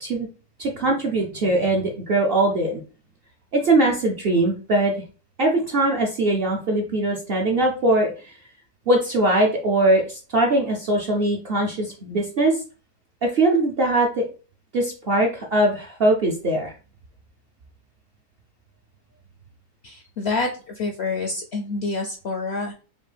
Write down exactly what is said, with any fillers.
to to contribute to and grow old in. It's a massive dream, but every time I see a young Filipino standing up for what's right or starting a socially conscious business, I feel that the spark of hope is there. That reverse diaspora